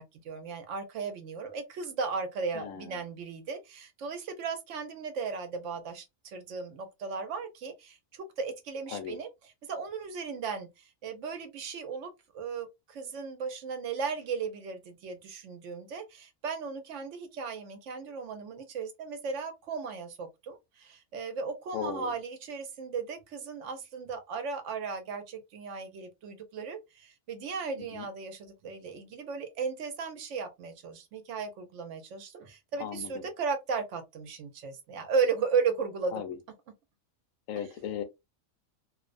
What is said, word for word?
gidiyorum. Yani arkaya biniyorum. E, kız da arkaya He. binen biriydi. Dolayısıyla biraz kendimle de herhâlde bağdaştırdığım noktalar var ki çok da etkilemiş Tabii. beni. Mesela onun üzerinden, eee, böyle bir şey olup, ııı, kızın başına neler gelebilirdi diye düşündüğümde ben onu kendi hikâyemin, kendi romanımın içerisinde mesela komaya soktum, eee, ve o koma O! hâli içerisinde de kızın aslında ara ara gerçek dünyaya gelip duydukları ve diğer Hı hı. dünyada yaşadıklarıyla ilgili böyle enteresan bir şey yapmaya çalıştım. Hikâye kurgulamaya çalıştım. Tabii bir sürü Anladım. de karakter kattım işin içerisine. Yani öyle öyle kurguladım. Tabii. Evet, eee